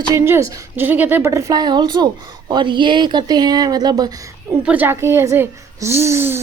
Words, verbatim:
changes जिसे कहते हैं बटरफ्लाई ऑल्सो, और ये करते हैं मतलब ऊपर जाके ऐसे